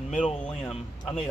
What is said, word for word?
middle limb. I need